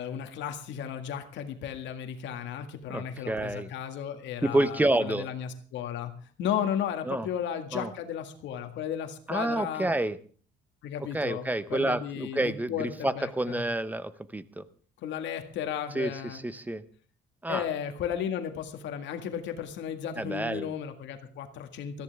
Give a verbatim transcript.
una classica, no, giacca di pelle americana, che però non è che l'ho presa a Okay. caso, Tipo il era quella della chiodo. mia scuola. No, no, no, era No, proprio la giacca oh. della scuola, quella della Ah, squadra, okay. hai Okay, okay, capito? Quella quella di okay, del gr griffata con quarterback. l ho capito. Con la lettera, Sì, sì, sì, che sì. Ah. eh, quella lì non ne posso fare a me anche perché è personalizzata È con il mio bello. nome, l'ho pagata quattrocento